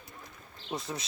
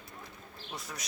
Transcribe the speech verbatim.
Uslu bir